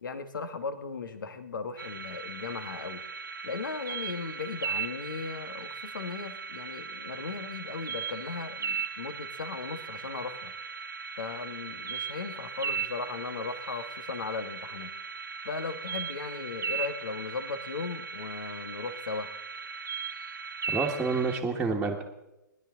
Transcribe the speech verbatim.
يعني بصراحة برضه مش باحب أروح ال الجامعة أوي، لإنها يعني بعيدة عني، وخصوصًا إن هي ف يعني مرمية بعيد أوي، باركب لها لمدة ساعة ونُص عشان أروحها، فمش هينفع خالص بصراحة إن أنا أروحها خصوصًا على الامتحانات. فلو تحب يعني إيه رأيك لو نضبّط يوم ونروح سوا؟ خلاص تمام ماشي، ممكن نبقى نرجع.